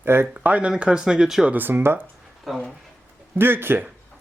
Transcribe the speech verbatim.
E, aynanın karşısına geçiyor odasında. Tamam. Diyor ki